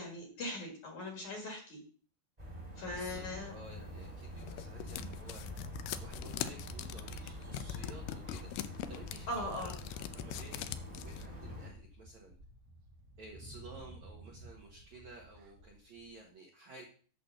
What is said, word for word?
يعني تحرج أو أنا مش عايزة أحكي. ف بُصّي، آه، يعني أكيد بيبقى ساعات يعني اللي هو الواحد برضه خايف يقول رأيه في خصوصيات وكده. طَب أنتِ آه، حصل آه. معاكِ ما بينِك وبين حد من أهلِك مثلًا آآ صِدام أو مثلًا مشكلة أو كان في يعني حاجة